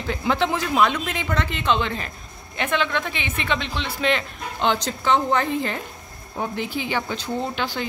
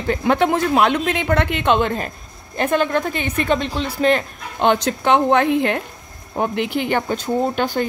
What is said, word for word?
मतलब मुझे मालूम भी नहीं पड़ा कि ये कवर है, ऐसा लग रहा था कि इसी का बिल्कुल इसमें चिपका हुआ ही है। और आप देखिए ये आपका छोटा सा